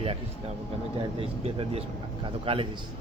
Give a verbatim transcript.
રાખીશ તમે ગમે ત્યારે જઈશ, બે ત્રણ દિવસ કાં તો કાલે જઈશ.